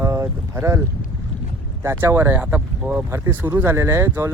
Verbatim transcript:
भरल त्याच्यावर आहे. आता भरती सुरू झालेली आहे. जवळ